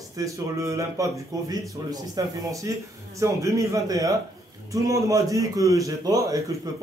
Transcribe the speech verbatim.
C'était sur l'impact du Covid, sur le système financier. C'est en deux mille vingt et un. Tout le monde m'a dit que j'ai tort et que je peux pas.